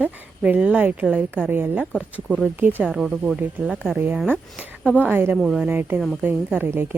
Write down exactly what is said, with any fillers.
വെള്ളമായിട്ടുള്ള ഒരു കറിയല്ല, കുറച്ച് കുറുകിയ ചാറോട് കൂടിയിട്ടുള്ള കറിയാണ്. അപ്പോൾ അയില മുഴുവനായിട്ട് നമുക്ക് ഈ കറിയിലേക്ക്